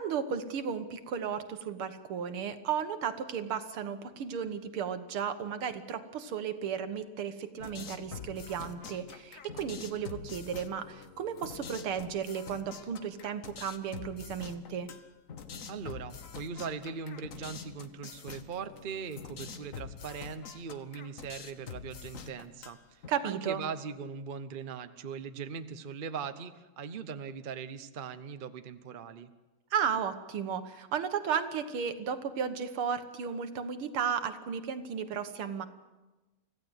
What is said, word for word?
Quando coltivo un piccolo orto sul balcone, ho notato che bastano pochi giorni di pioggia o magari troppo sole per mettere effettivamente a rischio le piante. E quindi ti volevo chiedere, ma come posso proteggerle quando appunto il tempo cambia improvvisamente? Allora, puoi usare tele ombreggianti contro il sole forte, e coperture trasparenti o mini serre per la pioggia intensa. Anche Capito? vasi con un buon drenaggio e leggermente sollevati aiutano a evitare ristagni dopo i temporali. Ah, ottimo. Ho notato anche che dopo piogge forti o molta umidità alcune piantine però si ammalano.